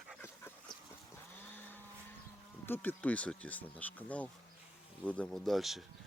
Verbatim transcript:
Підписуйтесь на наш канал, будемо далі